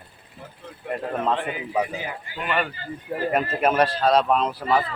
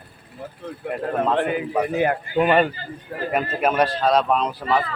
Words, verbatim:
এটা হলো মাছের বাজার। এখান থেকে আমরা সারা বাংলাদেশে মাছ